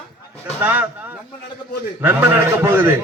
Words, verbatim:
நன்மை நடக்க போகுது.